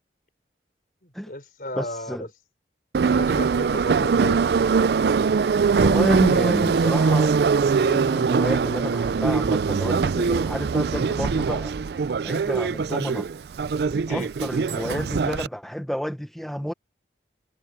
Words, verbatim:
لسه بس لسه والله يعني بصراحة من الهوايات اللي أنا بحبها عامة لو أنا عارف مثلا برضه بحب ألعب دومنة. من أكتر الهوايات اللي أنا بحب أودي فيها